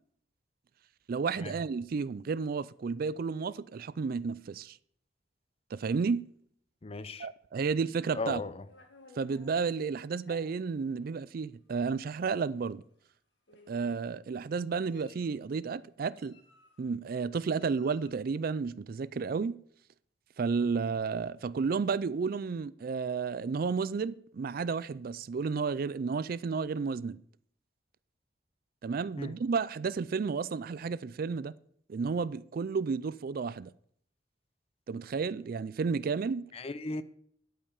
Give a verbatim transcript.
لو واحد تمام. قال فيهم غير موافق والباقي كله موافق، الحكم ما يتنفذش. انت فاهمني؟ ماشي. هي دي الفكره اه بتاعته. اه اه. فبتبقى ال- الاحداث بقى ايه ان بيبقى فيه، آه انا مش هحرق لك برضو. آه الاحداث بقى ان بيبقى فيه قضيه أك- قتل. م، آه طفل قتل والده تقريبا، مش متذكر قوي. فال فكلهم بقى بيقولوا م- آه ان هو مذنب، ما عدا واحد بس بيقول ان هو غير، ان هو شايف ان هو غير مذنب. تمام. بتدور مم. بقى احداث الفيلم، واصلا احلى حاجه في الفيلم ده ان هو بي... كله بيدور في اوضه واحده. انت متخيل؟ يعني فيلم كامل. ايه.